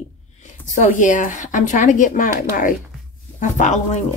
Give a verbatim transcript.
So yeah, I'm trying to get my, my, my following